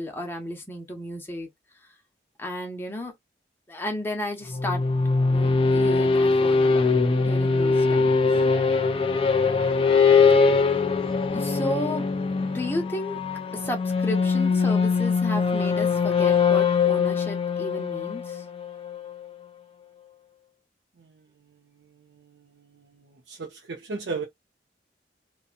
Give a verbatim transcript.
or I'm listening to music, and you know, and then I just start using my phone a lot during those times. So, do you think subscription services have made us forget what ownership even means? Mm, subscription service.